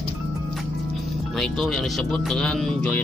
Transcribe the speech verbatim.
Nah itu yang disebut dengan join